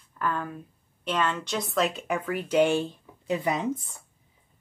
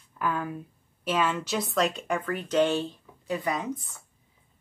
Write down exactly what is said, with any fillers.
Um, and just like everyday events,